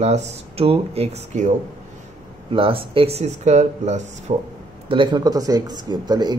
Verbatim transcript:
plus two x cube plus x square plus four, তাহলে এখানে কত আছে এক্স কিউব, তাহলে